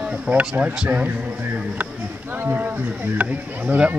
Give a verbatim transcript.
A false light, so I know that